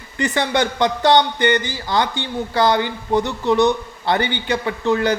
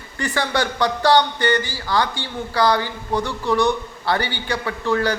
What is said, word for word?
December பத்தாம் தேதி அதிமுகவின் பொதுக்குழு அறிவிக்கப்பட்டுள்ளது.